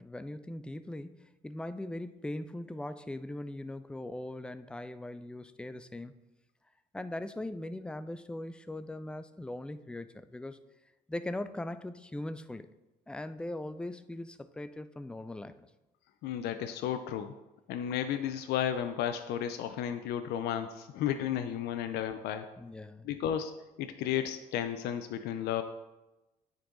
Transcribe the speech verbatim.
When you think deeply, it might be very painful to watch everyone you know grow old and die while you stay the same. And that is why many vampire stories show them as lonely creatures because they cannot connect with humans fully and they always feel separated from normal life. Hmm, that is so true. And maybe this is why vampire stories often include romance between a human and a vampire. Yeah. Because it creates tensions between love